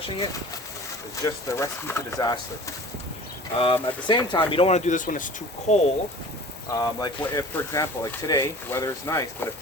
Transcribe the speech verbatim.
it is just a recipe for disaster. Um, at the same time, you don't want to do this when it's too cold. Um, like if, for example, like today, the weather is nice, but if